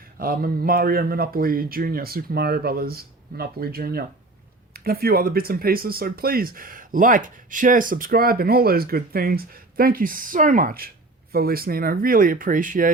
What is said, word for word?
um, Mario Monopoly Junior, Super Mario Brothers Monopoly Junior, and a few other bits and pieces. So please like, share, subscribe, and all those good things. Thank you so much for listening. I really appreciate it.